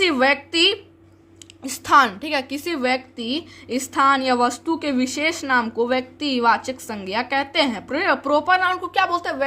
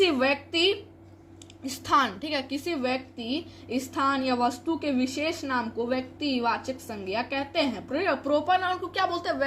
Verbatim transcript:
किसी व्यक्ति स्थान, ठीक है, किसी व्यक्ति स्थान या वस्तु के विशेष नाम को व्यक्तिवाचक संज्ञा कहते हैं। प्रॉपर नाउन को क्या बोलते हैं?